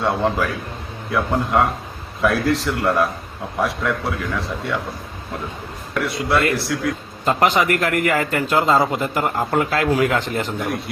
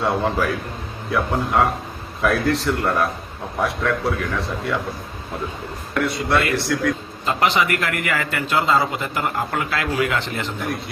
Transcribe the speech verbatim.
आव्हान राहील की आपण हा कायदेशीर लढा हा फास्ट ट्रॅकवर घेण्यासाठी आपण मदत करू. तरी सुद्धा एसीपी तपास अधिकारी जे आहेत त्यांच्यावर आरोप होत आहेत, तर आपण काय भूमिका असेल या संदर्भात?